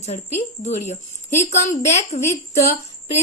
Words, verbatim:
ઝડપી દોડ્યો. He come back with the